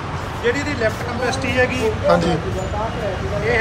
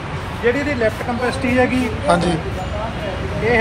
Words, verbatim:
ਜਿਹੜੀ ਦੀ left capacity ਹੈਗੀ ਹਾਂਜੀ